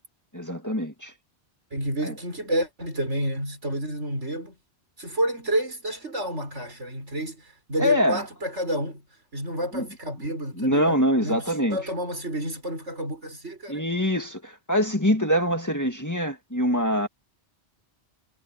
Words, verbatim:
Exatamente. Tem que ver quem que bebe também, né? Se talvez eles não bebam. Se forem três, acho que dá uma caixa, né? Em três, daria É, quatro para cada um. A gente não vai para ficar bêbado também, não, não, né? Para exatamente. tomar uma cervejinha, você pode ficar com a boca seca, né? Isso. Faz o seguinte, leva uma cervejinha e uma